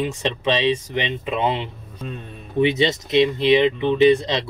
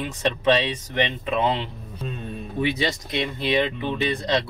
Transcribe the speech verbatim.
Surprise went wrong. Hmm. We just came here two days ago.